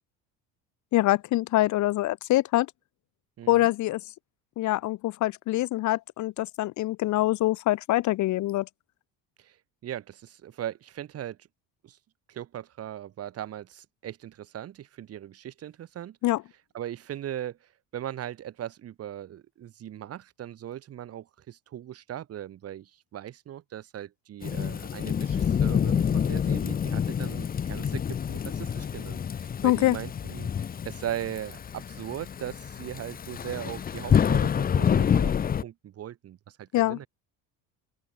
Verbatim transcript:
ihrer Kindheit oder so erzählt hat Mhm. oder sie es, ja, irgendwo falsch gelesen hat und das dann eben genauso falsch weitergegeben wird. Ja, das ist weil ich finde halt, s Kleopatra war damals echt interessant. Ich finde ihre Geschichte interessant, Ja. aber ich finde, wenn man halt etwas über sie macht, dann sollte man auch historisch da bleiben, weil ich weiß noch, dass halt die, äh eine Regisseurin von der Serie, die hatte dann Ärzteägypten rassistisch genannt, weil die Okay. meinten, es sei absurd, dass sie halt so sehr auf die Hautfarbe von Frauen punkten wollten, was halt keinen Sinn Ja. ergibt.